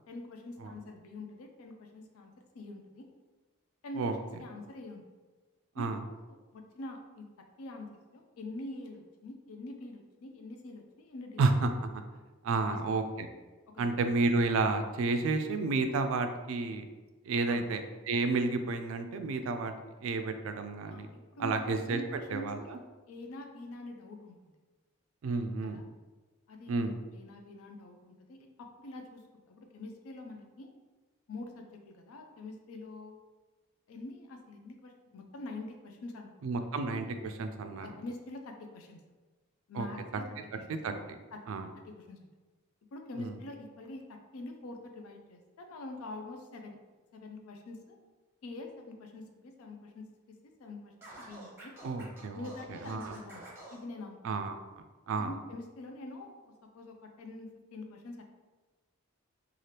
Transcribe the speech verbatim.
Ten క్వెషన్స్‌కి ఆ! Answer B ఉంటది. Ten క్వెషన్స్‌కి answer C ఉంటది. Ten okay. క్వెషన్స్‌కి ఆన్సర్ ఏ ఉంటది. ఆ! మీకు వచ్చిన ఈ థర్టీ ఆన్సర్స్‌లో ఎన్ని ఏలొచ్చినియి, ఎన్ని బిలొచ్చినియి, ఎన్ని సిలొచ్చినియి, ఎన్ని డీలొచ్చినియి ఆ! రాసుకోవాలి. ఓకే. ఒక అంటే స్ప్రెడ్ మీరు ఇలా చేసేసి మిగతా వాటికి ఆ! ఏదైతే ఏ మిలిగిపోయిందంటే మిగతా వాటికి ఏ పెట్టడం ఆ! గాని ఇప్పుడు అలా మీకు గెస్ కొన్ని చేసి క్వెషన్స్‌కి పెట్టేవాళ్ళా? ఏనా, బీనా అని డౌట్ ఉంటుంది. హ్మ్. హ్మ్. కదా! అది హ్మ్. ఏనా, బీనా అని డౌట్ ఉంటది. అప్పుడు ఇలా చూసుకుంటాం. ఇప్పుడు కెమిస్ట్రీలో మనకి మూడు సబ్జెక్టులు కదా! కెమిస్ట్రీలో ఎన్ని అసలు ఎన్ని క్వెషన్ మొత్తం తొంభై క్వెషన్స్ అనుకుంటా. మొత్తం తొంభై క్వెషన్స్ ఓకే. అన్నారు. కెమిస్ట్రీలో ముప్పై క్వెషన్స్. ఓకే. మ్యాథ్స్‌లో ముప్పై, ముప్పై ముప్పై, క్వెషన్స్. ముప్పై ఆ! ముప్పై, ముప్పై క్వెషన్స్ ఉంటాయి. ఇప్పుడు హ్మ్. కెమిస్ట్రీలో ఈక్వల్‌గా ఈ 30ని నాలుగుతో డివైడ్ చేస్తే మనకి ఆల్‌మోస్ట్ ఏడు, ఏడు క్వెషన్స్ టీఏ, ఏడు క్వెషన్స్‌కి బి, ఏడు క్వెషన్స్‌కి సి, ఏడు క్వెషన్స్‌కి డి ఉంటాయి. ఓకే. ఓకే. మిగతావి ఆ! కనిపెట్టుకోవాలి. ఇది నేను ఆ! అనుకుంటా. ఆ! ఆ! అండ్ కెమిస్ట్రీలో నేను సపోజ్ ఒక పది, పదిహేను క్వెషన్స్ అడిగా.